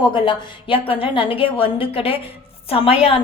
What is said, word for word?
ಹೋಗಲ್ಲ. ಯಾಕಂದರೆ ನನಗೆ ಒಂದು ಕಡೆ ಸಮಯ